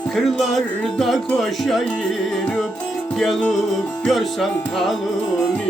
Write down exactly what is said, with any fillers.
Kırlarda koşayırıp gelip görsen halimi.